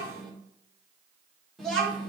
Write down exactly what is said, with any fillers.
Yes.